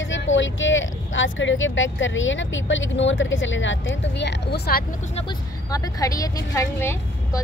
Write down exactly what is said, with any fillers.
जैसे पोल के पास खड़े होकर बैक कर रही है ना, पीपल इग्नोर करके चले जाते हैं, तो वो साथ में कुछ ना कुछ वहाँ पे खड़ी है इतनी ठंड में।